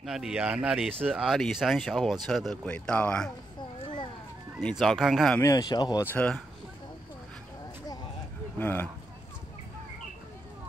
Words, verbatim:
那里啊，那里是阿里山小火车的轨道啊。你找看看有没有小火车。嗯。